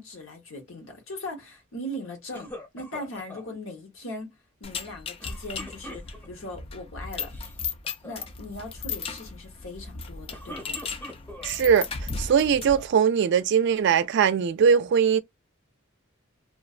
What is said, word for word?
值来决定的。就算你领了证，那但凡如果哪一天你们两个之间就是，比如说我不爱了，那你要处理的事情是非常多的，对不对？是，所以就从你的经历来看，你对婚姻